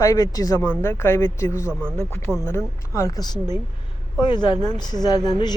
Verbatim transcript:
Kaybettiği zamanda, kaybettiği zamanda kuponların arkasındayım. O yüzden sizlerden rica